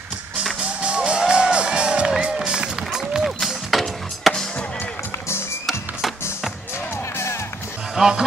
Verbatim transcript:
Oh,